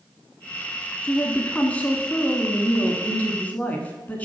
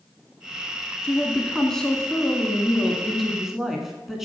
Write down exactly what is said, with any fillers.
He had become so thoroughly inured into his life that